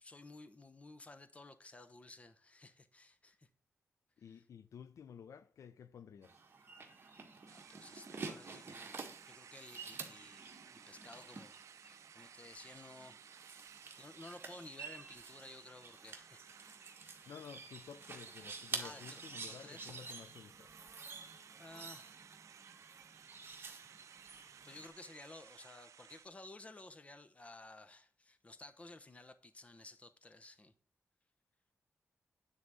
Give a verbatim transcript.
soy muy, muy, muy fan de todo lo que sea dulce. ¿Y, y tu último lugar? ¿Qué, qué pondrías? Pues este, ahora sí que yo creo que el, el- el- el pescado, como, como te decía, no, no, no lo puedo ni ver en pintura, yo creo, porque... No, no, tu top tres, digo, tu, digo, Ah, tu el top, último top lugar, ¿qué tres. es lo que más te gusta? Ah, pues yo creo que sería lo, o sea, cualquier cosa dulce, luego sería ah, los tacos y al final la pizza en ese top tres, sí.